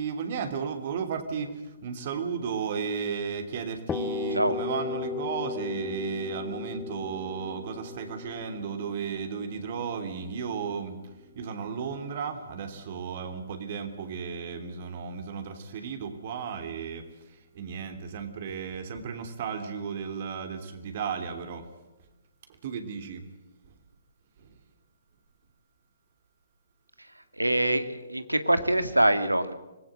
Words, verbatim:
Niente, volevo, volevo farti un saluto e chiederti come vanno le cose e al momento cosa stai facendo, dove, dove ti trovi. Io, io sono a Londra, adesso è un po' di tempo che mi sono, mi sono trasferito qua e, e niente, sempre, sempre nostalgico del, del sud Italia però. Tu che dici? E in che quartiere stai, Rocco?